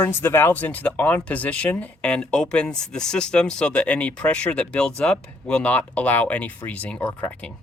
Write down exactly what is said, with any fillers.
turns the valves into the on position and opens the system so that any pressure that builds up will not allow any freezing or cracking.